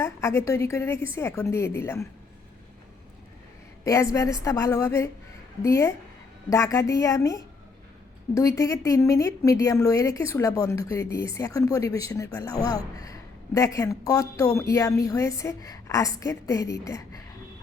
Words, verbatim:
আগে তৈরি করে রেখেছি, এখন দিয়ে দিলাম। পেঁয়াজ বেরেস্তা ভালোভাবে দিয়ে ঢাকা দিয়ে আমি দুই থেকে তিন মিনিট মিডিয়াম লোয়ে রেখে চুলা বন্ধ করে দিয়েছি। এখন পরিবেশনের পালা। ওয়াও, দেখেন কত ইয়ামি হয়েছে আজকের তেহরিটা।